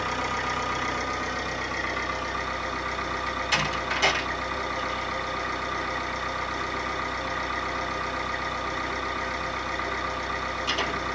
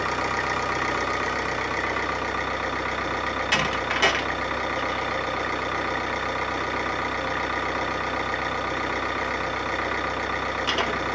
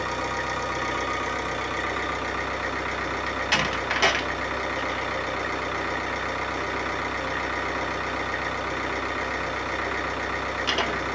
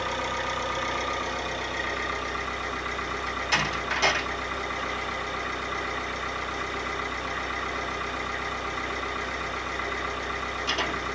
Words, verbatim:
(no speech)